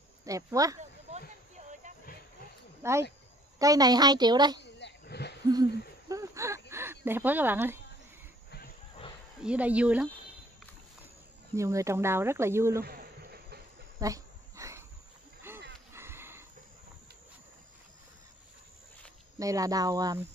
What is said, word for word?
Đẹp quá. Đây, cây này hai triệu đây. Đẹp quá các bạn ơi. Dưới đây vui lắm. Nhiều người trồng đào rất là vui luôn. Đây. Đây là đào